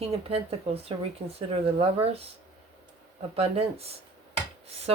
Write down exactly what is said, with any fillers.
King of Pentacles to reconsider the Lovers, abundance, so